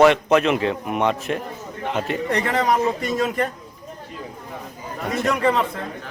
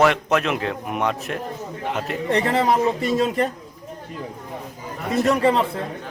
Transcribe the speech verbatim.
কয় কয়জনকে মারছে হাতি? এইখানে মারলো তিনজনকে, তিনজনকে মারছে।